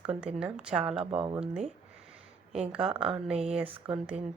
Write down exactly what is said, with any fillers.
వేసుకొని తిన్నాం, చాలా బాగుంది. ఇంకా ఆ నెయ్యి వేసుకొని తింటే